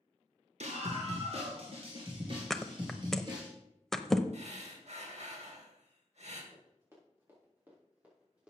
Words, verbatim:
(no speech)